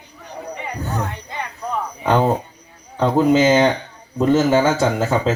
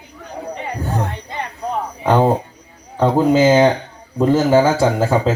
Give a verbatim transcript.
เอาเอาคุณแม่บุญเรื่องนาราจันทร์นะครับไป